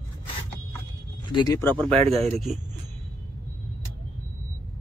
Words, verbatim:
देखिए प्रॉपर बैठ गया है, देखिए।